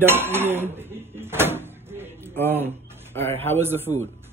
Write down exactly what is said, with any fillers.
Done eating. Um, alright, how was the food?